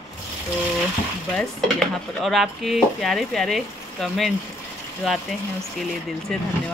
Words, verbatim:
तो बस यहाँ पर, और आपके प्यारे प्यारे कमेंट जो आते हैं उसके लिए दिल से धन्यवाद।